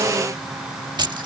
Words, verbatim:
(no speech)